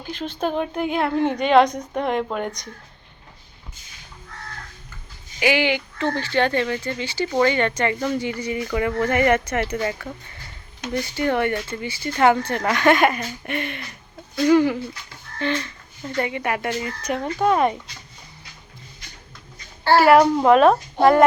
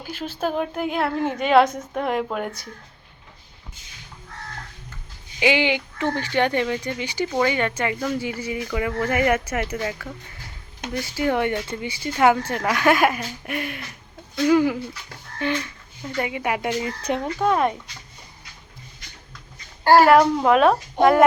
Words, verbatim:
ওকে সুস্থ করতে গিয়ে আমি নিজেই অসুস্থ হয়ে পড়েছি। এই একটু বৃষ্টিটা থেমেছে, বৃষ্টি পড়েই যাচ্ছে একদম ঝিরিঝিরি করে, বোঝাই যাচ্ছে হয়তো, দেখো বৃষ্টি হয়ে যাচ্ছে, বৃষ্টি থামছে না। তাকে টাটা দিচ্ছে আমার, তাই কিরম বলো, ভালো